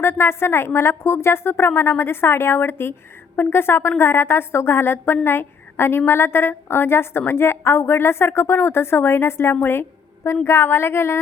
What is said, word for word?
आवडत नाही असं नाही, मला खूप जास्त प्रमाणामध्ये साडी आवडते, पण कसं आपण घरात असतो घालत पण नाही आणि मला तर जास्त म्हणजे अवघडल्यासारखं पण होतं सवय नसल्यामुळे. पण गावाला गेल्यानंतर